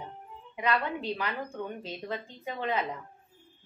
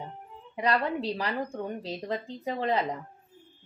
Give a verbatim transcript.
रावण विमान उतरून वेदवती जवळ आला.